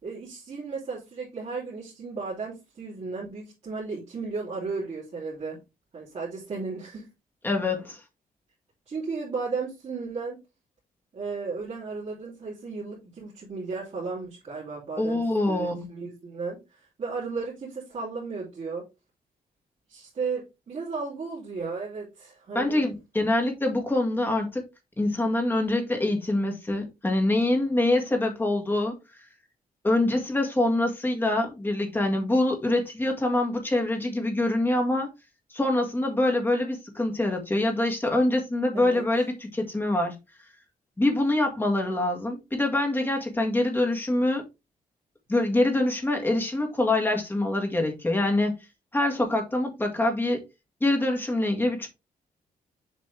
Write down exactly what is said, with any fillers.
E, içtiğin mesela sürekli her gün içtiğin badem sütü yüzünden büyük ihtimalle iki milyon arı ölüyor senede. Hani sadece senin. Evet. Çünkü badem sütünden e, ölen arıların sayısı yıllık iki buçuk milyar falanmış galiba badem sütü Oo. üretimi yüzünden. Ve arıları kimse sallamıyor diyor. İşte biraz algı oldu ya, evet. Hani Bence genellikle bu konuda artık insanların öncelikle eğitilmesi, hani neyin neye sebep olduğu, öncesi ve sonrasıyla birlikte hani bu üretiliyor tamam bu çevreci gibi görünüyor ama sonrasında böyle böyle bir sıkıntı yaratıyor. Ya da işte öncesinde böyle böyle evet. bir tüketimi var. Bir bunu yapmaları lazım. Bir de bence gerçekten geri dönüşümü geri dönüşüme erişimi kolaylaştırmaları gerekiyor. Yani her sokakta mutlaka bir geri dönüşümle ilgili bir